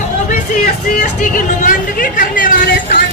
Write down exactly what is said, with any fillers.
OBC S C S T की नुमाइंदगी करने वाले